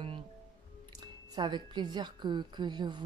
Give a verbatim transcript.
C'est avec plaisir que, que je vous